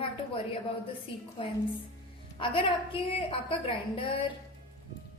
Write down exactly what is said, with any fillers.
have to worry about the sequence. अगर आपके आपका ग्राइंडर